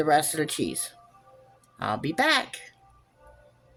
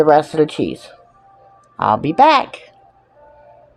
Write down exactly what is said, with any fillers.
the rest of the cheese. I'll be back.